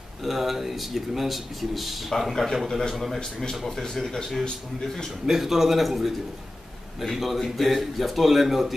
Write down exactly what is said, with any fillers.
οι συγκεκριμένες επιχειρήσεις. Υπάρχουν κάποια αποτελέσματα μέχρι στιγμής από αυτές τις διαδικασίες των διευθύνσεων? Μέχρι τώρα δεν έχουν βρει τίποτα. Μέχρι τώρα δεν... Και γι' αυτό λέμε ότι